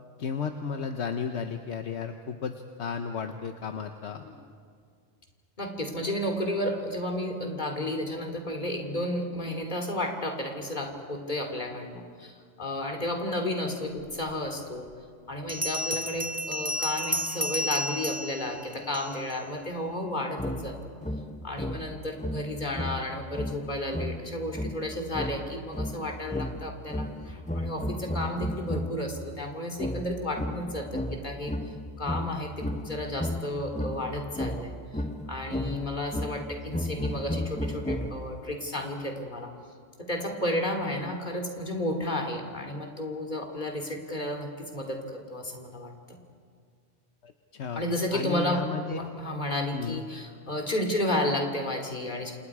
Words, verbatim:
केव्हा तुम्हाला जाणीव झाली, की "अरे यार, खूपच ताण वाढतोय कामाचा?" नक्कीच. म्हणजे मी नोकरीवर जेव्हा मी लागली त्याच्यानंतर पहिले एक दोन महिने तर असं वाटतं आपल्याला, की चला होतंय आपल्याकडनं. अ, आणि तेव्हा आपण नवीन असतो, एक उत्साह असतो आणि मग एकदा आपल्याकडे अ, काम याची सवय लागली आपल्याला, की आता काम मिळणार. मग ते हळू वाढतच जातं आणि मग नंतर घरी जाणार आणि मग परत झोपायला लेट. अशा गोष्टी थोड्याशा झाल्या, की मग असं वाटायला लागतं आपल्याला आणि ऑफिसचं काम देखील भरपूर असतं. त्यामुळे असं एकंदरीत वाटूनच जातं, की आता हे काम आहे ते खूप जरा जास्त अ, वाढत चाललंय. आणि मला असं वाटतं, की जसे मी मगाशी छोटे-छोटे अ, ट्रिक्स सांगितल्या तुम्हाला, तर त्याचा परिणाम आहे ना, खरंच म्हणजे मोठा आहे आणि मग तो जो आपल्याला रिसेट करायला नक्कीच मदत करतो, असं मला वाटतं. अच्छा आणि जसं की आणि तुम्हाला यामध्ये म हां, म्हणाली, हं. की अ, चिड व्हायला लागते माझी आणि